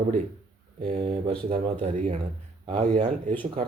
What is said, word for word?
മറുപടി പരിശുദ്ധാത്മാവ് തരികയാണ്. ആകയാൽ യേശു